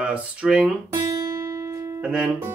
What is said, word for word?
a string, and then